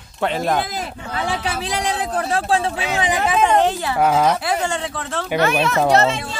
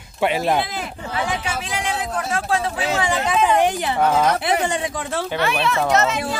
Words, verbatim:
La... A la Camila le recordó cuando fuimos a la casa de ella. Ajá. Eso le recordó. Qué vergüenza,